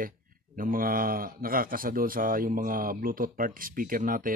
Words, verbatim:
ng mga nakakasa doon sa yung mga Bluetooth party speaker natin.